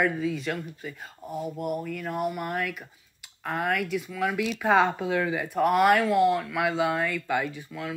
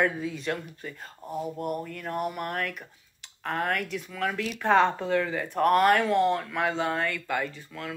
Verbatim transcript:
These young people say, oh, well, you know, Mike, I just want to be popular. That's all I want in my life. I just want to